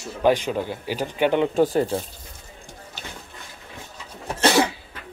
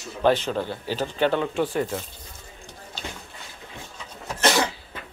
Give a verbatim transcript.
বাইশশো টাকা। এটার ক্যাটালগটা হচ্ছে এটা।